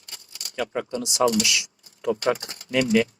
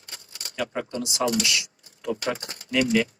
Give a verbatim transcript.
Yapraklarını salmış. Toprak nemli.